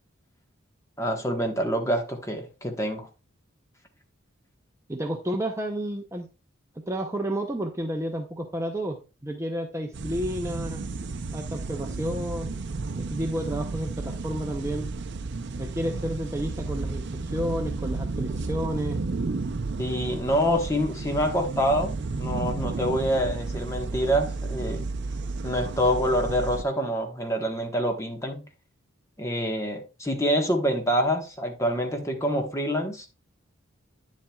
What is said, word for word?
a solventar los gastos que, que tengo. ¿Y te acostumbras al, al- al trabajo remoto? Porque en realidad tampoco es para todos. Requiere alta disciplina, alta observación. Este tipo de trabajos en plataforma también requiere ser detallista con las instrucciones, con las actualizaciones. Y no, sí, sí me ha costado, no, no te voy a decir mentiras, eh, no es todo color de rosa como generalmente lo pintan. Eh, sí tiene sus ventajas, actualmente estoy como freelance,